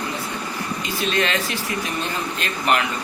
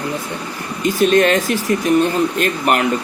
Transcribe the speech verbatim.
इसलिए ऐसी स्थिति में हम एक बॉन्ड